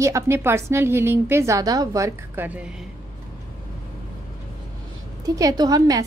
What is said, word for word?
ये अपने personal healing पे ज़्यादा वर्क कर रहे हैं। ठीक है, तो हम